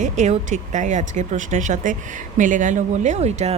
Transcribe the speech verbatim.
এও ঠিক তাই আজকের প্রশ্নের সাথে মিলে গেল বলে ওইটা